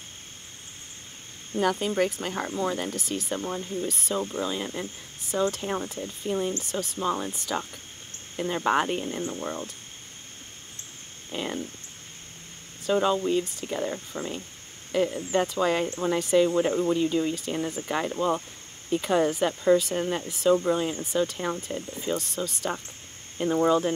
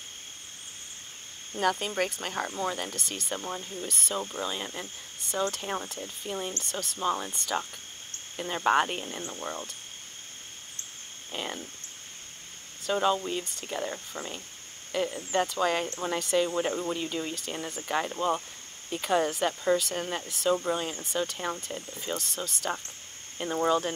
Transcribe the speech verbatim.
Nothing breaks my heart more than to see someone who is so brilliant and so talented feeling so small and stuck in their body and in the world. And so it all weaves together for me. It, that's why I, when I say, what, what do you do? You stand as a guide. Well, because that person that is so brilliant and so talented but feels so stuck in the world and